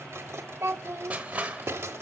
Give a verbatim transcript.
Daddy.